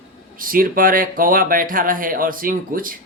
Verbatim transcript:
सिर पर एक कौवा बैठा रहे और सिंह कुछ